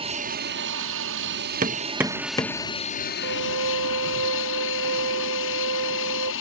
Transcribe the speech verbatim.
(no speech)